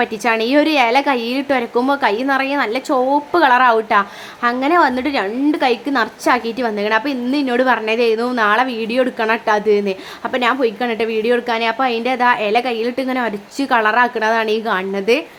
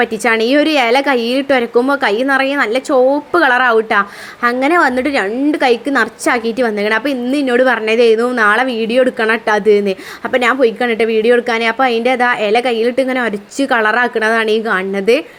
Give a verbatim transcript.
പറ്റിച്ചാണ്. ഈ ഒരു ഇല കൈയിട്ട് ഉരക്കുമ്പോൾ കൈ നിറയെ നല്ല ചുവപ്പ് കളറാവൂട്ടാ. അങ്ങനെ വന്നിട്ട് രണ്ട് കൈക്ക് നിറച്ചാക്കിയിട്ട് വന്നിരിക്കണം. അപ്പോൾ ഇന്ന് എന്നോട് പറഞ്ഞതായിരുന്നു നാളെ വീഡിയോ എടുക്കണം കേട്ടോ അത് എന്ന്. അപ്പോൾ ഞാൻ പോയിക്കണം കേട്ടോ വീഡിയോ എടുക്കാൻ. അപ്പോൾ അതിൻ്റെ അതാ ഇല കയ്യിലിട്ട് ഇങ്ങനെ ഉരച്ച് കളറാക്കണതാണ് ഈ കാണുന്നത്.